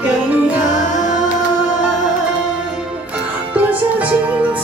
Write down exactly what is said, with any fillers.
更爱。多少情